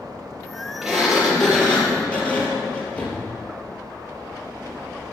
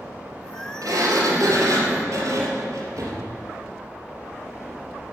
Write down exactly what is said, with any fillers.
(no speech)